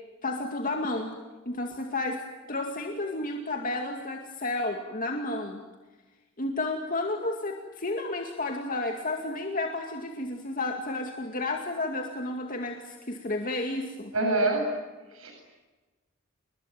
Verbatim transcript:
faça tudo à mão. Então, você faz trocentas mil tabelas do Excel na mão. Então, quando você finalmente pode usar o Excel, você nem vê a parte difícil. Você sabe, você vai, tipo, graças a Deus que eu não vou ter mais que escrever isso. Uhum.